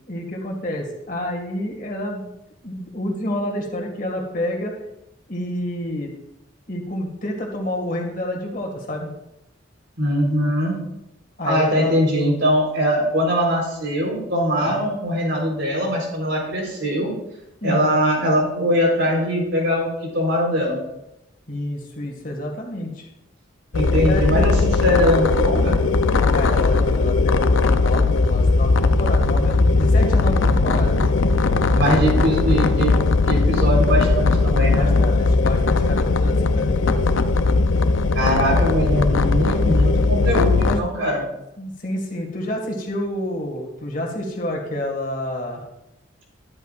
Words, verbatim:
E o que acontece? Aí ela, o desenrolar da história é que ela pega e, e com- tenta tomar o reino dela de volta, sabe? Uhum. Aí Ah, ela tá, tá. entendi. Então, ela- quando ela nasceu, tomaram o reinado dela, mas quando ela cresceu, Uhum. ela, ela foi atrás de pegar o que tomaram dela. Isso, isso, exatamente. E Entendi. Mas aí, essa série ela é muito longa? cara, ela, ela tem nove, umas nove temporadas, nove, de sete a nove temporadas. Mas de, epi- de, de, de episódio bastante também, né? Bastante, bastante capítulo assim cada vez. Caraca, menino, muito, muito conteúdo, então, cara. Sim, sim. Tu já assistiu, tu já assistiu aquela